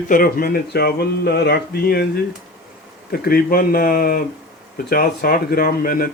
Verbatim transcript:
तरफ मैंने चावल रख दिए हैं जी, तकरीबन पचास साठ ग्राम मैंने